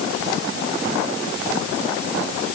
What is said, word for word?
(no speech)